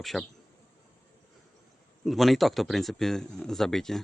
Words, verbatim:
Вони і так, то в принципі забиті.